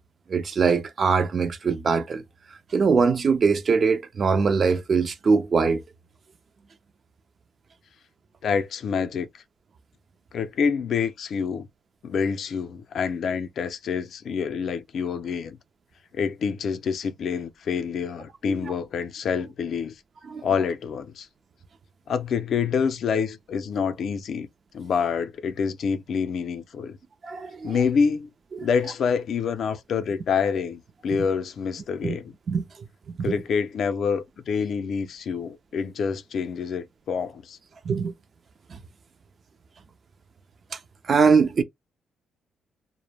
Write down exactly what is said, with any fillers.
It's like art mixed with battle. You know, once you tasted it, normal life feels too quiet. That's magic. Cricket bakes you, builds you, and then tests you like you again. It teaches discipline, failure, teamwork, and self-belief all at once. A cricketer's life is not easy, but it is deeply meaningful. Maybe that's why even after retiring, players miss the game. Cricket never really leaves you, it just changes its forms. And it